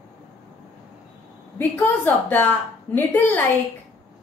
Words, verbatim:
Because of the needle-like